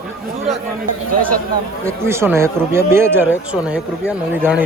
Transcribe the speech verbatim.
એકવીસો ને એક રૂપિયા, બે હજાર એકસો ને એક રૂપિયા નવી ધાણી.